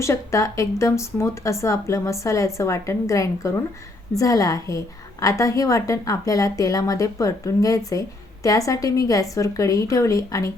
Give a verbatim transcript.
शकता एकदम स्मूथ असं आपलं मसाल्याचं वाटण ग्राइंड करून झालं आहे। आता हे वाटण आपल्याला तेलामध्ये परतून घ्यायचे। त्यासाठी मी गॅसवर कढई ठेवली आणि